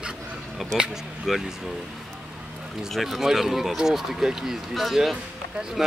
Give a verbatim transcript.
А бабушку Галей звала. Не знаю, как вторую бабушку. Кофты какие здесь, а?